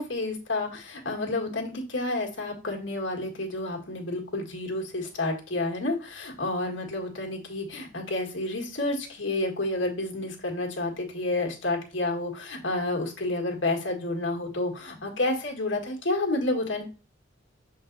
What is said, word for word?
Phase था अ, मतलब होता है ना कि क्या ऐसा आप करने वाले थे जो आपने बिल्कुल ज़ीरो से स्टार्ट किया, है ना? और मतलब होता है ना कि अ, कैसे रिसर्च किए या कोई अगर बिज़नेस करना चाहते थे या स्टार्ट किया हो अ, उसके लिए अगर पैसा जोड़ना हो तो अ, कैसे जोड़ा था? क्या मतलब होता है ना